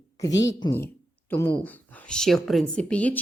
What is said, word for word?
квітні. Тому ще, в принципі, є